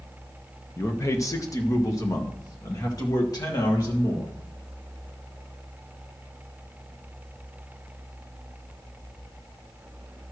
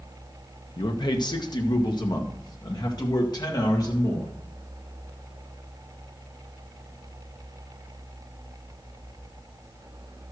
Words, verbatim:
You are paid sixty rubles a month and have to work ten hours and more.